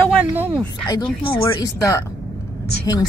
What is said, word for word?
No one knows. I don't know where is the Heng